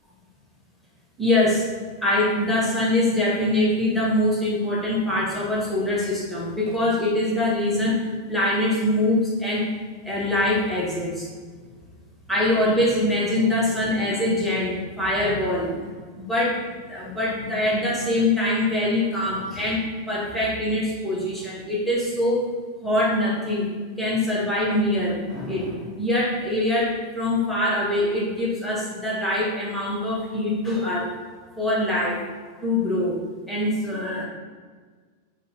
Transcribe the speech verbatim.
Yes, I the sun is definitely the most important parts of our solar system because it is the reason planets moves and uh, life exists. I always imagine the sun as a giant fireball, but but at the same time very calm and perfect in its position. It is so hot nothing can survive near it. Yet, yet from far away, it gives us the right amount of heat to Earth for life to grow and uh,